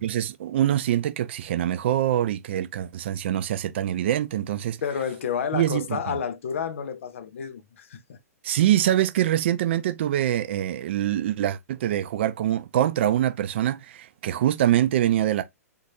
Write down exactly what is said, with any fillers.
Entonces uno siente que oxigena mejor y que el cansancio no se hace tan evidente. Entonces, Pero el que va de y la es costa a la importante. altura no le pasa lo mismo. Sí, sabes que recientemente tuve eh, l- la suerte de jugar con- contra una persona que justamente venía de la